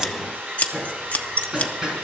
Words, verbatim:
(no speech)